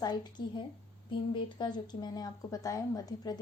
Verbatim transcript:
site की है भीमबेटका, जो कि मैंने आपको बताया मध्य प्रदेश